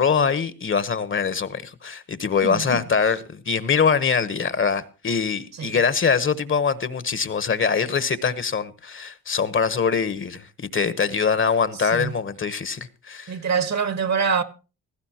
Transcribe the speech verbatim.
arroz ahí y vas a comer eso, me dijo. Y tipo, y vas a gastar diez mil guaraníes al día, ¿verdad? Y, y Sí. gracias a eso, tipo, aguanté muchísimo. O sea que hay recetas que son, son para sobrevivir y te, te ayudan a aguantar el Sí. momento difícil. Literal, solamente para